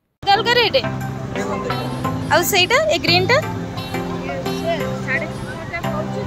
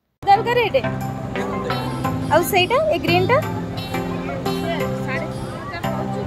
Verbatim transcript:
अलग रेट आउ सेटा ए ग्रीन टा